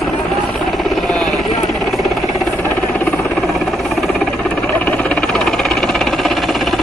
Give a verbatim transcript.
(no speech)